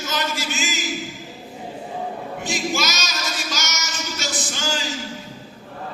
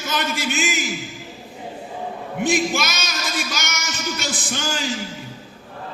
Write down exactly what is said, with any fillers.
misericórdia de mim, me guarda debaixo do teu sangue.